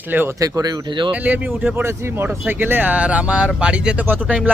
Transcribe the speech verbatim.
আসলে ওতে করে উঠে যাবো। আমি উঠে পড়েছি মোটরসাইকেলে। আর আমার বাড়ি যেতে কত টাইম